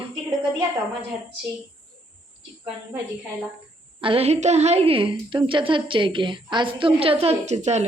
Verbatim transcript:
तिकडे कधी आता माझ्या हातची चिकन भाजी खायला? आता हे तर आहे की तुमच्याच हातची आहे की आज तुमच्याच हातची चालेल.